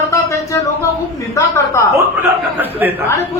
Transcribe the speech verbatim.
पेक्षा लोक खूप निंदा करतात, बहुत प्रकार का कष्ट देतात आणि